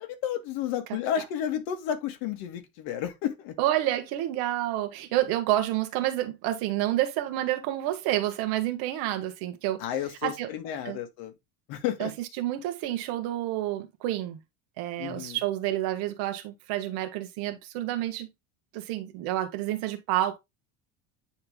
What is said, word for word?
Já vi todos os acú acho que eu já vi todos os acústicos MTV que tiveram. Olha, que legal. Eu eu gosto de música, mas, assim, não dessa maneira como você, você é mais empenhado, assim, porque eu Ah, eu sou assim, eu super empenhado, eu sou. eu assisti muito, assim, show do Queen, eh, os Uhum. shows deles ao vivo, que eu acho o Freddie Mercury, assim, absurdamente, assim, é uma presença de palco